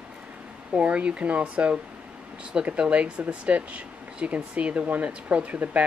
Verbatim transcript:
Or you can also just look at the legs of the stitch, because you can see the one that's purled through the back